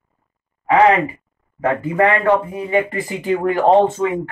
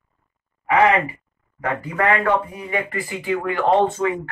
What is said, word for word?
and the demand of the electricity will also increase.